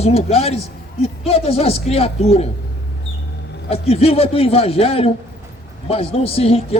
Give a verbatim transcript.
lugares e todas as criaturas, as que vivam do Evangelho, mas não se enriquecem.